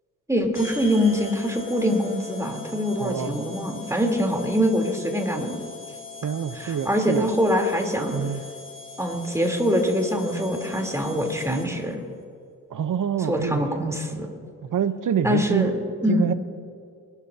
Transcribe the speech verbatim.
这也不是佣金，它是固定工资吧？他给我多少钱我都忘了，反正挺好的，因为我就随便干的嘛。哦，是这样。而且他后来还想，嗯，结束了这个项目之后，他想我全职哦，做他们公司。我发现这里面但是，嗯。